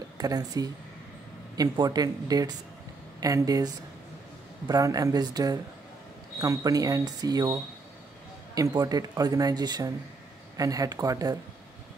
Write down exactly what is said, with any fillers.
currency, important dates and days, brand ambassador, company and C E O, imported organization and headquarter.